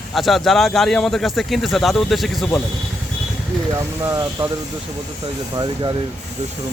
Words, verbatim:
আচ্ছা, যারা গাড়ি আমাদের কাছ থেকে কিনতেছে তাদের উদ্দেশ্যে কিছু বলেন। আমরা তাদের উদ্দেশ্যে বলতে চাই যে ভাইয়ের গাড়ির যে শোরুম